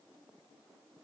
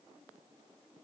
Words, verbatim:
(no speech)